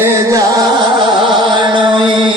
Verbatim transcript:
যায়